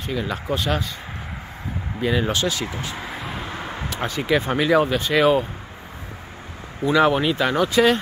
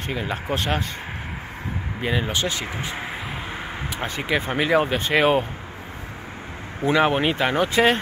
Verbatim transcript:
siguen las cosas, vienen los éxitos. Así que, familia, os deseo una bonita noche.